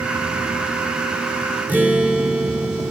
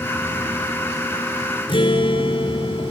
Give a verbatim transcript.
(no speech)